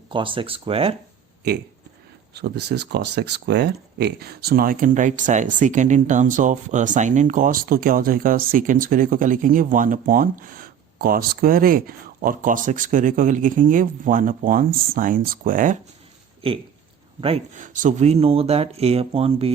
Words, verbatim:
cosec square A. So this is cosec square A. So now I can write secant in terms of uh, sin and cos. तो क्या हो जाएगा, secant square A को क्या लिखेंगे, one upon cos square A, और cosec square A को क्या लिखेंगे, one upon sin square A. Right. So we know that A upon B